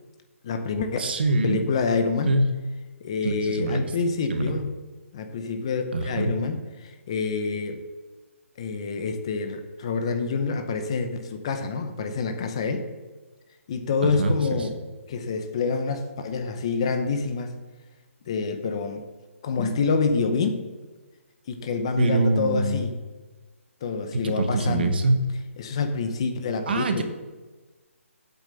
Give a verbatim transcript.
la primera Sí, película de Iron Man, sí, eh, al precisamente. Dímelo. principio, al principio de Ajá. Iron Man, eh, eh, este Robert Downey junior aparece en su casa, ¿no? Aparece en la casa él, y todo es Ajá, sí, sí. como que se desplegan unas pantallas así grandísimas, de, pero como estilo video y que él va Pero, mirando todo así, todo ¿en así, qué lo va parte sale pasando. eso? Eso es al principio de la Ah, ya. película.